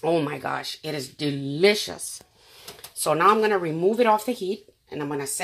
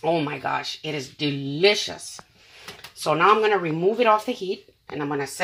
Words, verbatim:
Oh my gosh, it is delicious. So now I'm going to remove it off the heat and I'm going to set